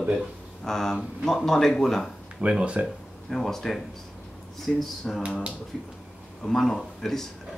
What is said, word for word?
A bit. Um, not not that good lah. When was that? When was that? Since uh, a, few, a month or at least